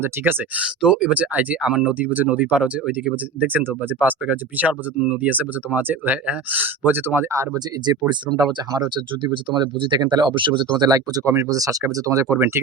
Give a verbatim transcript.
ঠিক আছে। তো এবার এই যে আমার নদীর বলছে নদীর পার হচ্ছে ওইদিকে বলছে দেখছেন তো বলছে পাঁচ পেকা হচ্ছে বিশাল বলছে নদী আছে বলছে তোমার আছে হ্যাঁ বলছে তোমাদের আর বলছে যে পরিশ্রমটা বলছে আমার হচ্ছে যদি বলছে তোমাদের বুঝে থাকেন তাহলে অবশ্যই বলছে তোমাদের লাইক বলছে কমেন্ট বলছে সাবস্ক্রাইব বলছে তোমাদের করবেন ঠিক